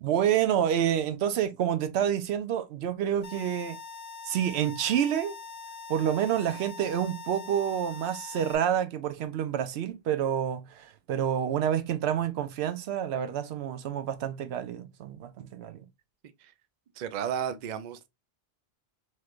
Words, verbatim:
Bueno, eh, entonces, como te estaba diciendo, yo creo que sí, en Chile, por lo menos la gente es un poco más cerrada que, por ejemplo, en Brasil, pero, pero una vez que entramos en confianza, la verdad somos, somos bastante cálidos, somos bastante cálidos. Sí. Cerrada, digamos,